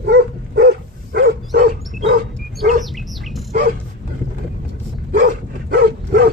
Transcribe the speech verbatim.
(no speech)